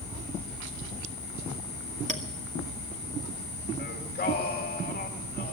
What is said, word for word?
(no speech)